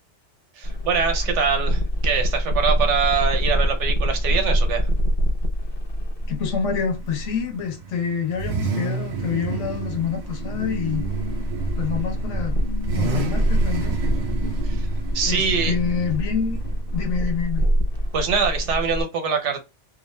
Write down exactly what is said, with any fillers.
Buenas, ¿qué tal? ¿Qué? ¿Estás preparado para ir a ver la película este viernes o qué? ¿Qué pasó, María? Pues sí, este, ya habíamos quedado, te había hablado la semana pasada y pues nomás para confirmarte también. Sí, Este, bien, dime, dime, dime. pues nada, que estaba mirando un poco la cartelera